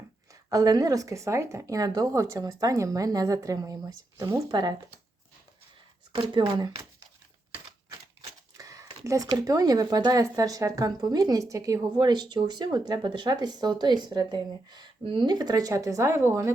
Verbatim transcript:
Але не розкисайте і надовго в цьому стані ми не затримуємось. Тому вперед. Скорпіони. Для скорпіонів випадає старший аркан помірність, який говорить, що у всьому треба держатись золотої середини. Не витрачати зайвого, не